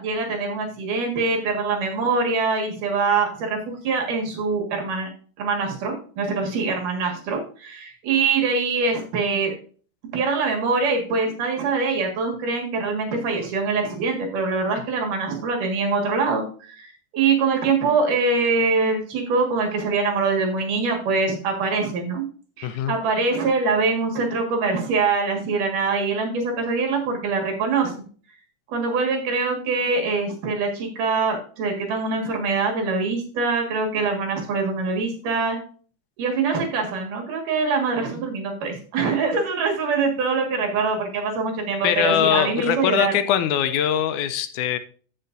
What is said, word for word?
llega a tener un accidente, pierde la memoria y se va, se refugia en su herman, hermanastro, no sé, sí, hermanastro, y de ahí este, pierde la memoria y pues nadie sabe de ella, todos creen que realmente falleció en el accidente, pero la verdad es que el hermanastro la tenía en otro lado. Y con el tiempo, eh, el chico con el que se había enamorado desde muy niña, pues aparece, ¿no? Uh-huh. Aparece, la ve en un centro comercial, así de la nada, y él empieza a perseguirla porque la reconoce. Cuando vuelve, creo que este, la chica se detecta una enfermedad de la vista, creo que el hermanastro le dona la vista, y al final se casan, ¿no? Creo que la madrastra terminó presa. Ese es un resumen de todo lo que recuerdo, porque ha pasado mucho tiempo. Pero, pero sí, a mí me recuerdo que cuando yo, este...